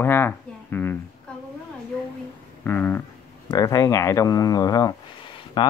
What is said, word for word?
ha. Dạ. Ừ. Con cũng rất là vui. Ừ. Để thấy ngại trong người phải không? Đó.